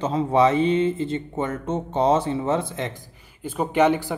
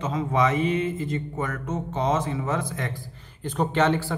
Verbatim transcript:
तो हम y is equal to cos inverse x, इसको क्या लिख सकते